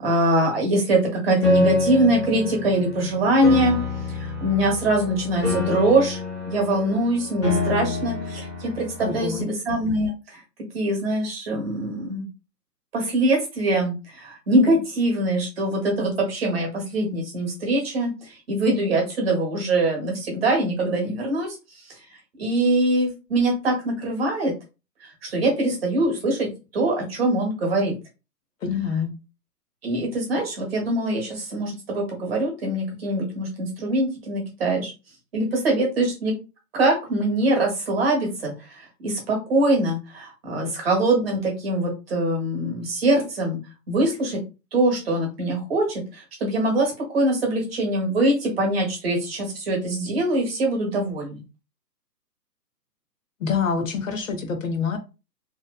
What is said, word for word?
А, если это какая-то негативная критика или пожелание, у меня сразу начинается дрожь, я волнуюсь, мне страшно. Я представляю Ого. себе самые такие, знаешь, м, последствия негативные, что вот это вот вообще моя последняя с ним встреча, и выйду я отсюда во уже навсегда и никогда не вернусь. И меня так накрывает, что я перестаю слышать то, о чем он говорит. Понимаю. И ты знаешь, вот я думала, я сейчас, может, с тобой поговорю, ты мне какие-нибудь, может, инструментики накидаешь или посоветуешь мне, как мне расслабиться и спокойно, а, с холодным таким вот, эм, сердцем выслушать то, что он от меня хочет, чтобы я могла спокойно с облегчением выйти, понять, что я сейчас все это сделаю, и все будут довольны. Да, очень хорошо тебя понимаю.